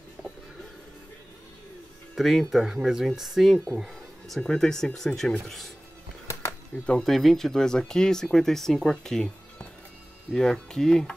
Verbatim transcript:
trinta mais vinte e cinco, cinquenta e cinco centímetros. Então tem vinte e dois aqui e cinquenta e cinco aqui. E aqui